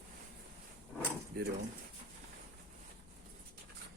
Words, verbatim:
берем.